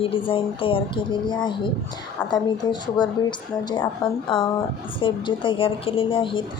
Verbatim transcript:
ही design तयार केलेली आहे. आता मी इथे शुगर बीट्सनं जे आपण सेप जे तयार केलेले आहेत